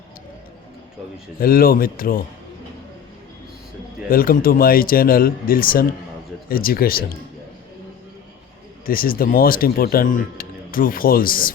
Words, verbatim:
Hello મિત્રો, welcome to my channel Dilshan Education. This is the most important true false